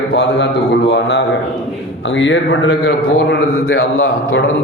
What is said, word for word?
பாதுகாத்துக் கொள்வானாக. அங்கு ஏற்பட்டிருக்கிற போர் நிறுத்தத்தை அல்லாஹ் தொடர்ந்து